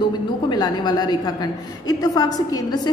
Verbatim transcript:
दो बिंदुओं को मिलाने वाला रेखाखंड। इत्तेफाक से केंद्र से